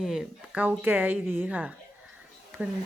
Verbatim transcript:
นี่เก่าแก่อีหลีค่ะเพิ่น